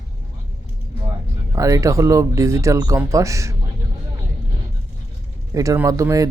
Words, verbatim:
আর এটা হলো digital compass, এটার মাধ্যমে